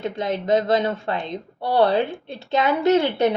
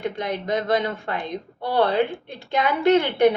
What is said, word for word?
multiplied by one oh five, or it can be written